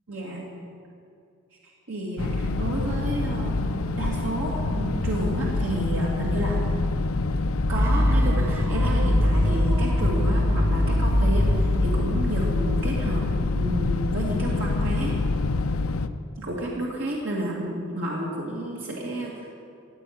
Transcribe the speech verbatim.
Dạ. Thì đối với, ơ, đa số trường á thì, ờ, hình như là có nói chung là em thấy là hiện tại thì các trường á, hoặc là các công ty á, thì cũng dần kết hợp, ừm, với những cái văn hóa của các nước khác nên là họ cũng sẽ